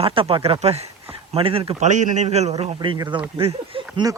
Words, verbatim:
காட்டை பார்க்குறப்ப மனிதனுக்கு பழைய நினைவுகள் வரும் அப்படிங்கிறத வந்து இன்னும்